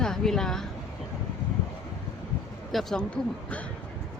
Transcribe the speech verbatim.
เวลาเกือบสองทุ่ม